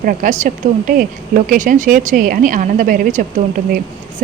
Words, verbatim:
ప్రకాష్ చెప్తూ ఉంటే location share చేయి అని ఆనంద భైరవి చెప్తూ ఉంటుంది.